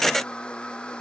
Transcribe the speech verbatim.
(no speech)